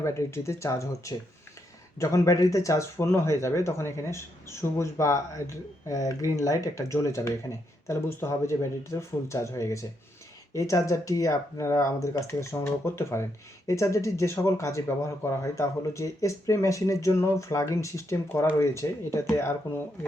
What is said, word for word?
ব্যাটারিটিতে charge হচ্ছে। যখন ব্যাটারিতে চার্জ পূর্ণ হয়ে যাবে তখন এখানে সবুজ বা গ্রিন লাইট একটা জ্বলে যাবে এখানে, তাহলে বুঝতে হবে যে ব্যাটারিটা ফুল চার্জ হয়ে গেছে। এই চার্জারটি আপনারা আমাদের কাছ থেকে সংগ্রহ করতে পারেন। এই চার্জারটি যে সকল কাজে ব্যবহার করা হয় তা হলো যে স্প্রে মেশিনের জন্য প্লাগ ইন সিস্টেম করা রয়েছে, এটাতে আর কোনো